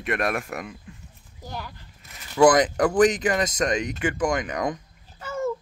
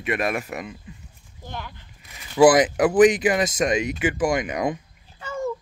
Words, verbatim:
Good elephant. Yeah. Right, are we going to say goodbye now?